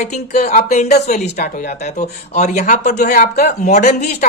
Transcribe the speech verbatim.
I think आपका Indus valley start हो जाता है। तो और यहाँ पर जो है आपका मॉडर्न भी स्टार्ट